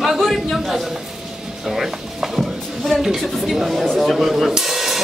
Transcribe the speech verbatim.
Могу ремнем даже. Давай. Вариант, что-то сгибать.